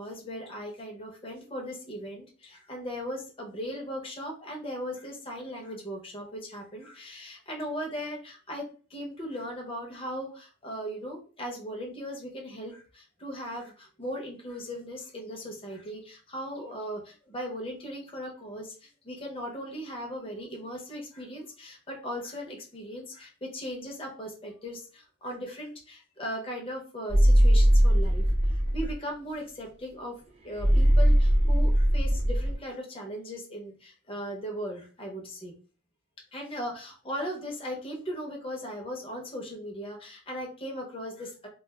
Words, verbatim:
was where I kind of went for this event, and there was a braille workshop and there was this sign language workshop which happened. And over there, I came to learn about how, uh, you know, as volunteers, we can help to have more inclusiveness in the society. How, uh, by volunteering for a cause, we can not only have a very immersive experience, but also an experience which changes our perspectives on different uh, kind of uh, situations for life. We become more accepting of uh, people who face different kind of challenges in uh, the world, I would say. And uh, all of this I came to know because I was on social media, and I came across this